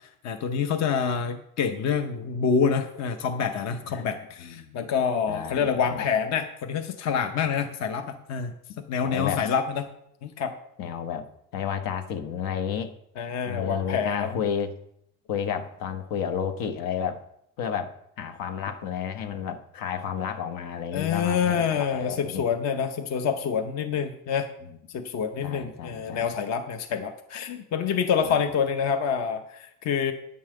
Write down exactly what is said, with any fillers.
อ่าตัวนี้เขาจะเก่งเรื่องบูนะอ่าคอมแบทอะนะคอมแบทอืมแล้วก็อ่เขาเรียกอะไรวางาแผนนะคนนี้เขาจะฉลาดมากเลยนะสายลับอ่ะอ่าแนวแนวสายแนวแบบลับนะครับแนวแบบใจวาจาศิลป์อะไรอย่างนี้อ่าเออวางแผมีการนคุยคุยกับตอนคุยกับโลกิอะไรแบบเพื่อแบบหาความลับอะไรให้มันแบบคลายความลับออกมาอะไรอย่างเอนี้ก็มาเออประมาณแบบนี้สืบสวนเนี่ยนะสืบสวนสอบสวนนิดนึงนะอืมสืบสวนนิดใช่นึงเออใช่ใช่แนวสายลับแนวสายลับแล้วมันจะมีตัวละครอีกตัวหนึ่งนะครับอ่าคือ